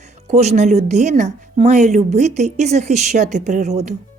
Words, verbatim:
Кожна людина має любити і захищати природу.